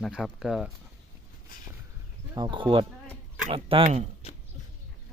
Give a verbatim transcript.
นะครับก็เอาขวดมาตั้ง